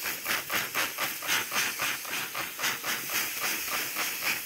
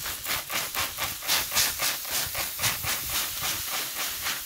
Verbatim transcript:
(no speech)